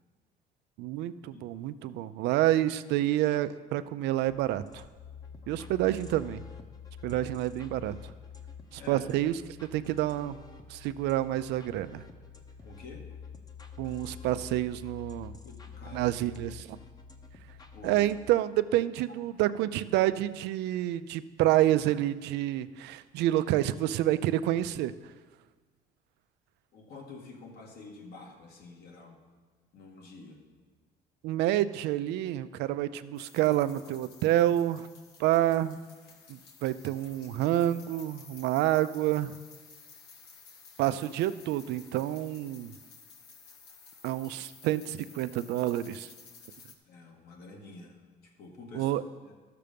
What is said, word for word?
Muito bom, muito bom. Lá isso daí é para comer lá é barato. E hospedagem também. Hospedagem lá é bem barato. Os é. passeios que você tem que dar uma, segurar mais a grana. O quê? Com os passeios no, nas ilhas. É, então, depende do, da quantidade de, de praias ali, de, de locais que você vai querer conhecer. O quanto fica um passeio de barco, assim, em geral, num dia? Em média ali, o cara vai te buscar lá no teu hotel, pá, vai ter um rango, uma água, passa o dia todo, então, a uns cento e cinquenta dólares. O,